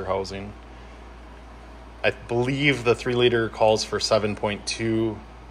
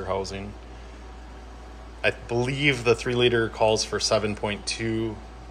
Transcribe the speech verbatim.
housing. I believe the three liter calls for seven point two